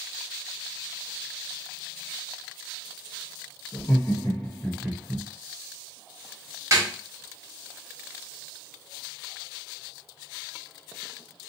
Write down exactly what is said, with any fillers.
(no speech)